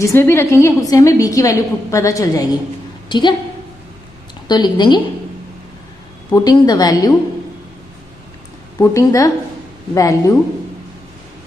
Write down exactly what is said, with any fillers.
जिसमें भी रखेंगे उससे हमें बी की वैल्यू पता चल जाएगी। ठीक है, तो लिख देंगे putting the value putting the value